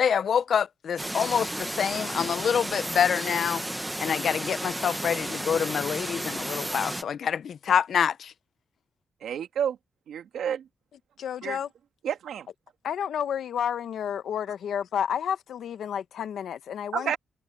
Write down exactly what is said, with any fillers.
Hey, I woke up this almost the same. I'm a little bit better now, and I got to get myself ready to go to my ladies in a little while, so I got to be top notch. There you go. You're good. Jojo? You're... Yes, ma'am. I don't know where you are in your order here, but I have to leave in like ten minutes, and I wonder... Okay.